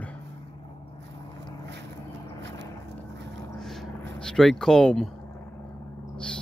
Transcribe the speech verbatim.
Straight comb.